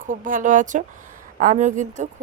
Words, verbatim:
খুব ভালো আছো, আমিও কিন্তু